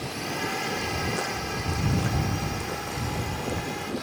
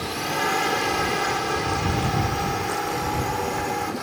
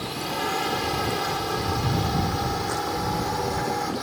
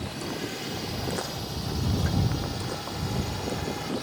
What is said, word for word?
(no speech)